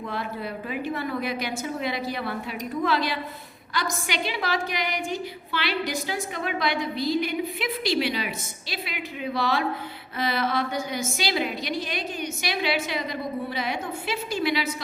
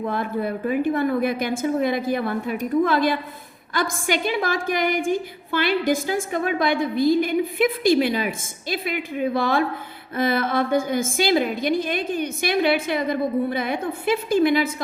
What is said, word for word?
बार जो है twenty one हो गया, कैंसिल वगैरह किया, वन थर्टी टू आ गया। अब सेकंड बात क्या है जी, find distance covered by the wheel in fifty minutes if it revolve of the same rate, यानी एक ही सेम रेट से अगर वो घूम रहा है तो फिफ्टी मिनट्स